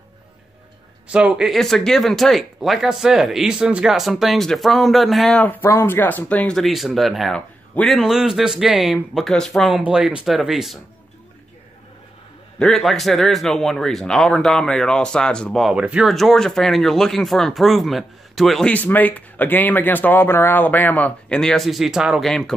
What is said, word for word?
So it's a give and take. Like I said, Eason's got some things that Frome doesn't have. Frome's got some things that Eason doesn't have. We didn't lose this game because Frome played instead of Eason. There, like I said, there is no one reason. Auburn dominated all sides of the ball. But if you're a Georgia fan and you're looking for improvement to at least make a game against Auburn or Alabama in the S E C title game